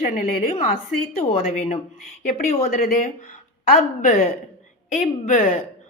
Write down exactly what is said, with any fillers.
நிலையிலையும் அசைத்து ஓத வேண்டும். எப்படி ஓதுறது? அப், இப்,